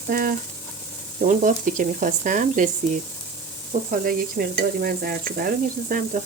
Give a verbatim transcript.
و به اون بافتی که میخواستم رسید. خب حالا یک مقداری من زردچوبه رو میریزم داخل